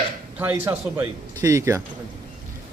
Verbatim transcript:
ਅਠਾਈ ਸੱਤ ਸੌ ਬਾਈ। ਠੀਕ ਆ।